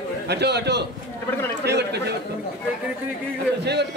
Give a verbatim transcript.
అటు అటు